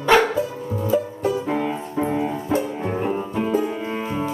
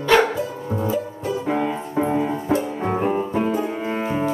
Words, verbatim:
(no speech)